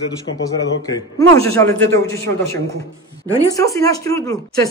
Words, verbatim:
S deduškom pozerať hokej. Môžeš, ale dedo už išiel do šenku. Doniesol si náš trúdlu. Cez